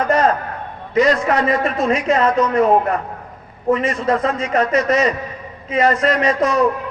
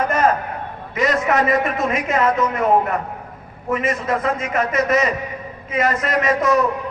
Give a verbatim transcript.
देश का नेतृत्व उन्हीं के हाथों में होगा। पूजनीय सुदर्शन जी कहते थे कि ऐसे में तो